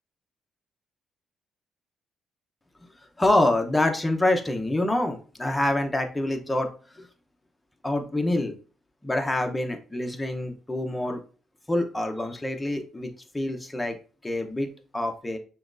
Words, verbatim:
Oh, that's interesting. You know, I haven't actively thought out vinyl, but I have been listening to more full albums lately, which feels like a bit of a